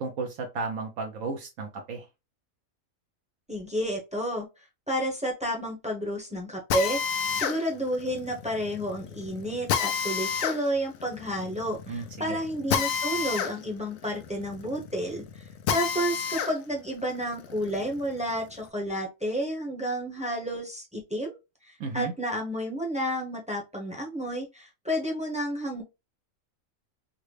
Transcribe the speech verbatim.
tungkol sa tamang pag-roast ng kape. Sige, ito. Para sa tamang pag-roast ng kape, siguraduhin na pareho ang init at tuloy-tuloy ang paghalo Hmm, para sige. hindi masunog ang ibang parte ng butil. Tapos kapag nag-iba na ang kulay mula tsokolate hanggang halos itim at Mhm. naamoy mo na ang matapang na amoy, pwede mo nang